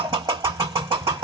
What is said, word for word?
(no speech)